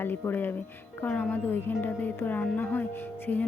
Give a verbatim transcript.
খালি পড়ে যাবে, কারণ আমাদের ওইখানটাতে তো রান্না হয়, সেই জন্য